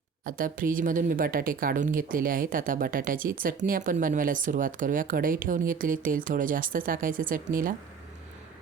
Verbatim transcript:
आता फ्रीजमधून मी बटाटे काढून घेतलेले आहेत। आता बटाट्याची चटणी आपण बनवायला सुरुवात करूया। कढई ठेवून घेतलेली, तेल थोडं जास्त टाकायचं चटणीला।